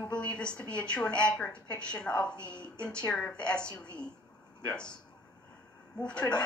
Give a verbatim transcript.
You believe this to be a true and accurate depiction of the interior of the S U V? Yes. Move to admit